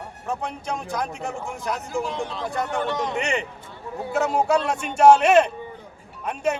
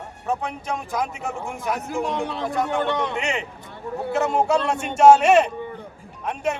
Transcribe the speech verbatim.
ప్రపంచం శాంతి కలుగుతుంది, శాంతితో ఉంటుంది, ప్రశాంతంగా ఉంటుంది. ఉగ్రముఖాలు నశించాలి అంతే.